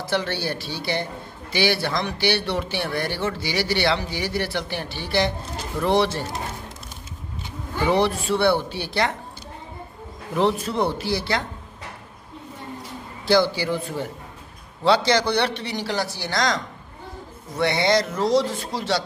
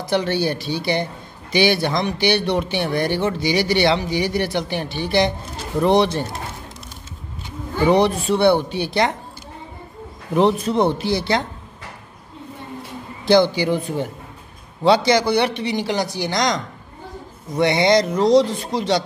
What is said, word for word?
चल रही है, ठीक है। तेज़, हम तेज़ दौड़ते हैं, वेरी गुड। धीरे धीरे, हम धीरे धीरे चलते हैं, ठीक है। रोज़, रोज़ सुबह होती है क्या? रोज़ सुबह होती है क्या? क्या होती है रोज़ सुबह? वाक्य कोई अर्थ भी निकलना चाहिए ना। वह रोज़ स्कूल जाता